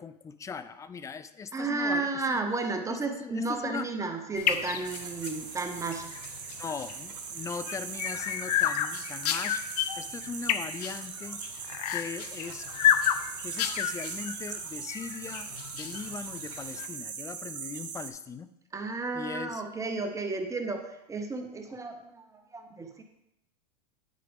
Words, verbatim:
con cuchara. Ah, mira, es, estas ah, no, bueno, entonces no terminan no, siendo tan, tan más. No, no termina siendo tan, tan más. Esta es una variante que es, que es especialmente de Siria, de Líbano y de Palestina. Yo la aprendí de un palestino. Ah, y es, ok, ok, entiendo. Es, un, es una, una variante, sí.